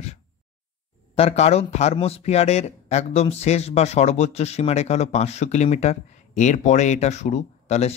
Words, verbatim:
তার কারণ থার্মোস্ফিয়ারের একদম শেষ বা সর্বোচ্চ সীমারেখা হলো পাঁচশো কিলোমিটার, এরপরে এটা শুরু, তাহলে